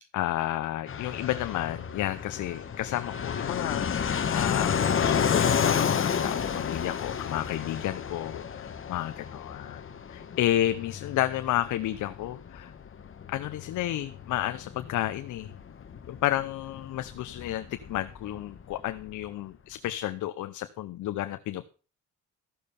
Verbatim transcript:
Ah, yung iba naman, 'yan kasi kasama ko yung mga, ah, mga taong pamilya ko, mga kaibigan ko, mga gano'n. Eh, minsan lalo na yung mga kaibigan ko, ano rin sila, eh, maano sa pagkain, eh. Yung parang mas gusto nilang tikman kung yung kung ano yung espesyal doon sa pun lugar na pinup